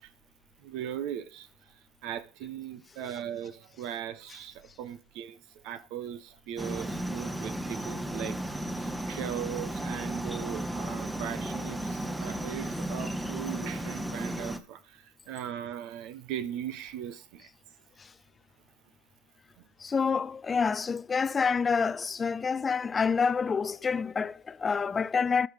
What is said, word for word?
Glorious. I think uh, squash, pumpkins, apples, pears, fruit vegetables like carrots and uh, passions, considered a full kind of uh, delicious snacks. So yeah, sukas and uh, sukas and I love roasted but uh, butternut